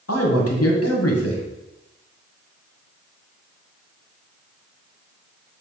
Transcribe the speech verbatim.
I want to hear everything.